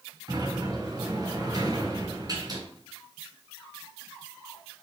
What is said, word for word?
(no speech)